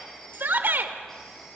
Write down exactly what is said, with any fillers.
Stop it!